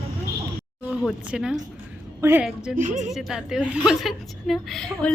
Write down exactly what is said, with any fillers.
ওর হচ্ছে না, ওর একজন বসছে তাতে ওর বোঝাচ্ছে না।